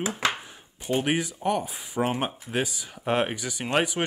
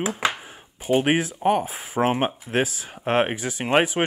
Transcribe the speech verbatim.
pull these off from this uh, existing light switch.